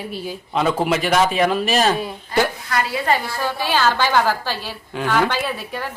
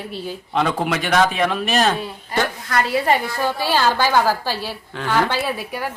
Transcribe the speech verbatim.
আর খুব মজাদার আনন্দ আর ইয়ে যাবে শোতে আর ভাই বাজার তাইয়ের আর ভাই দেখতে